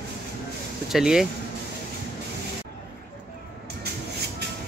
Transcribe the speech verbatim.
तो चलिए